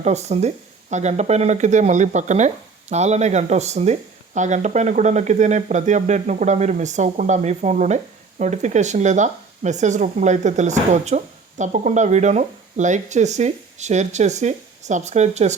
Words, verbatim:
గంట వస్తుంది. ఆ గంట పైన నొక్కితే మళ్ళీ పక్కనే ఆల్ అనే గంట వస్తుంది. ఆ గంట పైన కూడా నొక్కితేనే ప్రతి అప్డేట్ను కూడా మీరు మిస్ అవ్వకుండా మీ ఫోన్లోనే నోటిఫికేషన్ లేదా మెసేజ్ రూపంలో అయితే తెలుసుకోవచ్చు. తప్పకుండా వీడియోను లైక్ చేసి షేర్ చేసి సబ్స్క్రైబ్ చేసుకోండి.